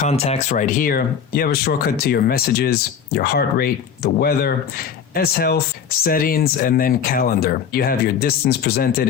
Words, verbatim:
Contacts right here. You have a shortcut to your messages, your heart rate, the weather, S Health, settings, and then calendar. You have your distance presented